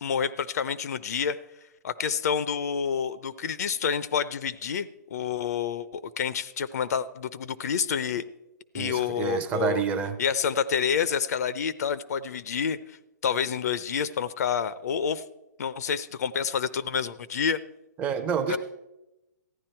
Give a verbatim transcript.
morrer praticamente no dia. A questão do, do Cristo, a gente pode dividir o, o que a gente tinha comentado do, do Cristo e, e, Isso, o, e a escadaria, o, né? E a Santa Teresa, a escadaria e tal, a gente pode dividir, talvez em dois dias, para não ficar... Ou, ou não sei se tu compensa fazer tudo no mesmo dia. É, não, deixa...